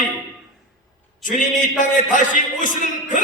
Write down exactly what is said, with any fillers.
주님이 이 땅에 다시 오시는 그